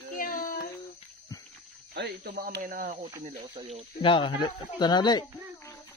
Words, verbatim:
Ay, ito mga may nakakutin nila o sayote. Yeah, tanali.